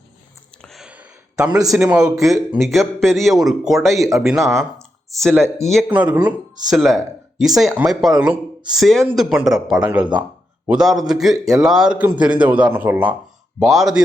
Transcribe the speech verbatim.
தமிழ் சினிமாவுக்கு மிகப்பெரிய ஒரு கொடை அப்படின்னா சில இயக்குநர்களும் சில இசை அமைப்பாளர்களும் சேர்ந்து பண்ணுற படங்கள் தான். உதாரணத்துக்கு எல்லாருக்கும் தெரிந்த உதாரணம் சொல்லலாம். பாரதி